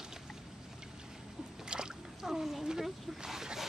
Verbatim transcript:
Oh,